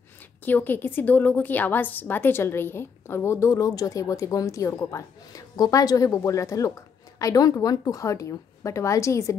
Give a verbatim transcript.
कि ओके किसी दो लोगों की आवाज़ बातें चल रही है, और वो दो लोग जो थे वो थे गोमती और गोपाल। गोपाल जो है वो बोल रहा था, look I don't want to hurt you but Valji is